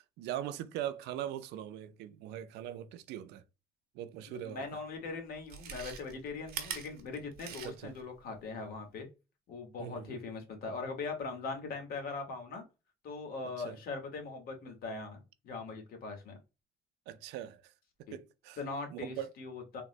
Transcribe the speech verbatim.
जामा मस्जिद का खाना बहुत सुना हूँ मैं कि वहाँ का खाना बहुत टेस्टी होता है, बहुत मशहूर है वहाँ मैं का। नॉन वेजिटेरियन नहीं हूँ, मैं वैसे वेजिटेरियन हूँ, लेकिन मेरे जितने अच्छा दोस्त हैं अच्छा। जो लोग खाते हैं वहाँ पे, वो हम्म बहुत हम्म ही हम्म, फेमस मिलता है। और अभी आप रमजान के टाइम पे अगर आप आओ ना, तो अच्छा अ, शरबत मोहब्बत मिलता है यहाँ जामा मस्जिद के पास में। अच्छा। इतना मोहब्बत टेस्टी होता